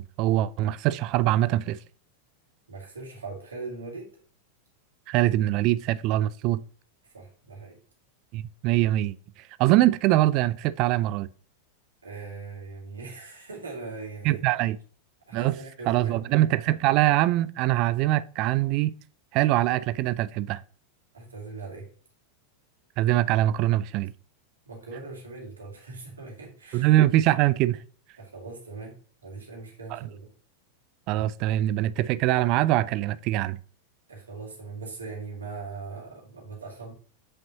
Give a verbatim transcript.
هو ما خسرش حرب عامة في الإسلام. ما خسرش حرب، خالد بن الوليد. خالد بن الوليد سيف الله المسلول. صح، ده حقيقي. مية مية. أظن أنت كده برضه يعني كسبت عليا المرة دي. آه يعني انا كسبت يعني عليا. بس حاجة خلاص بقى، ما دام أنت كسبت عليا يا عم، أنا هعزمك عندي حلو على أكلة كده أنت بتحبها. هتعزمني على ايه؟ هعزمك على مكرونة بشاميل. مكرونه بشاميل، طب تمام. أظن مفيش أحلى من كده. خلاص تمام، ما عنديش اي مشكله ان شاء الله. خلاص تمام، نبقى نتفق كده على ميعاد وهكلمك تيجي عندي. خلاص تمام، بس يعني ما ما ما تاخر.